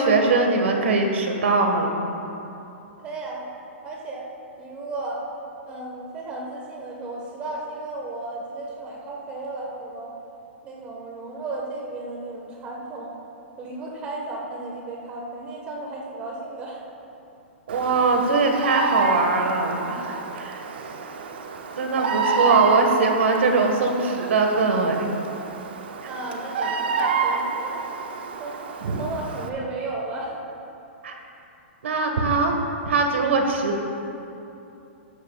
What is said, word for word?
学生你们可以迟到吗？可以啊，而且你如果嗯非常自信的说，我迟到是因为我直接去买咖啡了，那种那种融入了这边的那种传统，离不开早上的一杯咖啡，那些教授还挺高兴的。哇，这也太好玩了，真的不错，我喜欢这种松弛的氛围。啊，那也不松松到什么也没有了。那他他如果迟